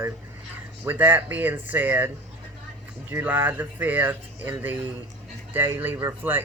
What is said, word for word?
With that being said, July the fifth in the Daily Reflection